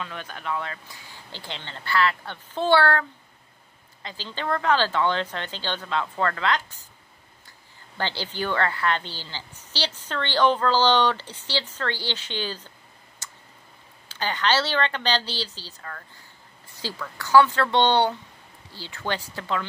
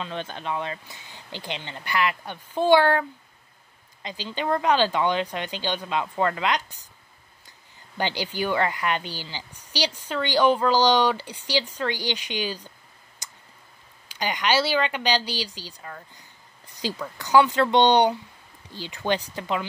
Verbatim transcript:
one was a dollar. They came in a pack of four. I think they were about a dollar, so I think it was about four bucks. But if you are having sensory overload, sensory issues, I highly recommend these. These are super comfortable. You twist to put them